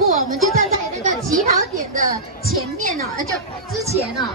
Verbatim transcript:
我们就站在那个起跑点的前面哦，就之前哦。